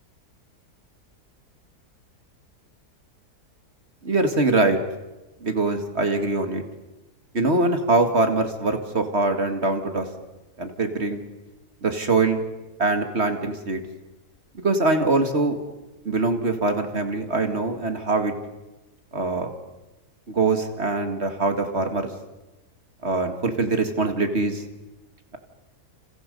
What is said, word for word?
You are saying right because I agree on it. You know, and how farmers work so hard and down to dusk and preparing the soil and planting seeds. Because I also belong to a farmer family, I know and how it uh, goes and how the farmers uh, fulfill their responsibilities